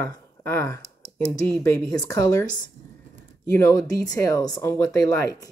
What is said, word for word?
ah, indeed, baby. His colors, you know, details on what they like.